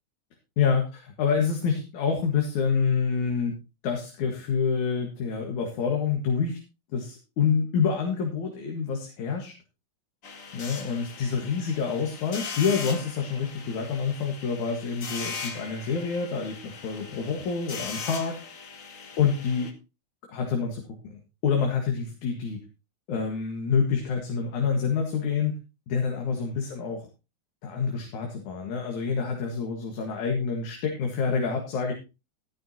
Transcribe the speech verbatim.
Ja, aber ist es nicht auch 'n bisschen das Gefühl der Überforderung durch das Un Überangebot eben, was herrscht, ne? Und diese riesige Auswahl. Früher, du hast es ja schon richtig gesagt am Anfang, früher war es eben so, es lief eine Serie, da lief 'ne Folge pro Woche oder am Tag und die hatte man zu gucken. Oder man hatte die f die die, ähm, Möglichkeit, zu 'nem anderen Sender zu gehen, der dann aber so 'n bisschen auch 'ne andere Sparte war, ne? Also, jeder hat ja so so seine eigenen Steckenpferde gehabt, sage ich